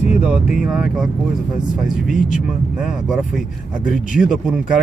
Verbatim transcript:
ela tem lá aquela coisa, faz, faz de vítima, né? Agora foi agredida por um cara